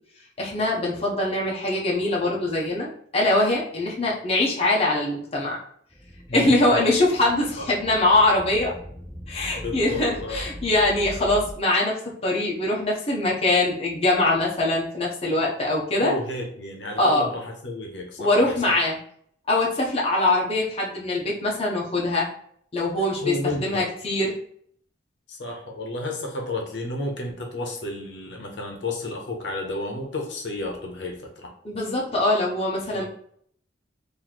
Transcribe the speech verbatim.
إحنا بنفضّل نعمل حاجة جميلة برضه زيّنا، ألا وهي إن إحنا نعيش عالة على المجتمع، اللي هو نشوف حد صاحبنا معاه عربية ي بالضبط آه. يعني خلاص معاه نفس الطريق، بيروح نفس المكان، الجامعة مثلًا في نفس الوقت أو كده، أو هيك يعني على الأغلب آه، راح أسوي هيك صح، وأروح صح. معاه، أو أتسفلق على عربية حد من البيت مثلًا وآخدها، لو هو مش بيستخدمها وممكن. كتير. صح والله هسه خطرت لي إنه ممكن تتوصّلي ال مثلًا توصّل أخوك على دوامه وبتاخذ سيارته بهاي الفترة. بالضبط آه، لو هو مثلًا آه.